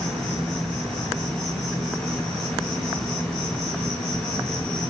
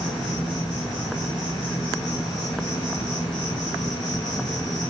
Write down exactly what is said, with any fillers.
(no speech)